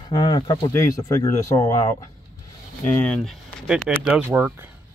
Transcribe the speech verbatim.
uh, a couple of days to figure this all out, and it, it does work.